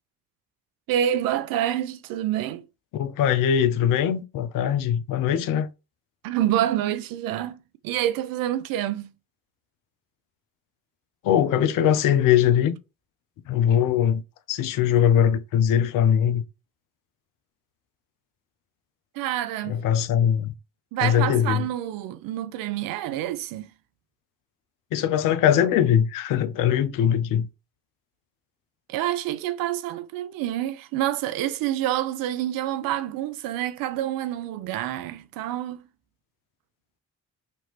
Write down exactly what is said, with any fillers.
Ei, boa tarde, tudo bem? Opa, e aí, tudo bem? Boa tarde, boa noite, né? Boa noite já. E aí, tá fazendo o quê? Pô, acabei de pegar uma cerveja ali. Eu vou assistir o jogo agora do Cruzeiro e Flamengo. Cara, Vai passar na vai Cazé passar T V. no, no Premiere esse? Isso vai passar na Cazé T V. Tá no YouTube aqui. Eu achei que ia passar no Premiere. Nossa, esses jogos hoje em dia é uma bagunça, né? Cada um é num lugar, tal.